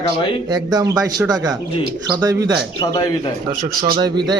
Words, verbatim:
ভাই একদম বাইশশো টাকা। জি সদাই বিদায়, সদাই বিদায় দর্শক, সদাই বিদায়